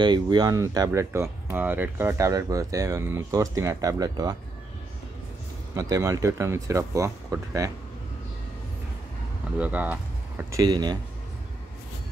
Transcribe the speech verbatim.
ವಿಯಾನ್ tablet, red colour tablet ಬರುತ್ತೆ. ಇವಾಗ ನಿಮಗೆ ತೋರಿಸ್ತೀನಿ ಆ ಟ್ಯಾಬ್ಲೆಟ್ಟು. ಮತ್ತು ಮಲ್ಟಿವಿಟಮಿನ್ ಸಿರಪ್ಪು ಕೊಟ್ಟರೆ ಇವಾಗ ಹಚ್ಚಿದ್ದೀನಿ.